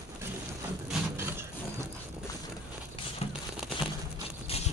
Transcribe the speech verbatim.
(no speech)